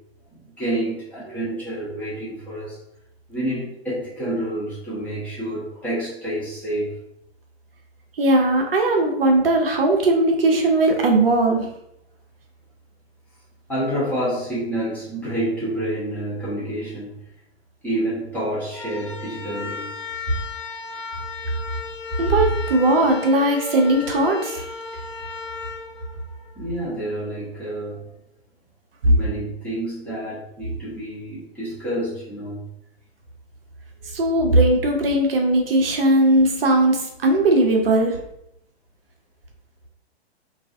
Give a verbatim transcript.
gained adventure waiting for us. We need ethical rules to make sure tech stays safe. Yeah, I wonder how communication will evolve. Ultra fast signals, brain to brain uh, communication, even thoughts shared digitally. But what, like sending thoughts? Yeah, there are like uh, many things that need to be discussed, you know. So, brain to brain communication sounds unbelievable.